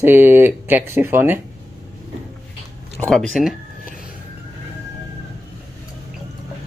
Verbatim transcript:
si cake siffonnya. Aku habisin ya.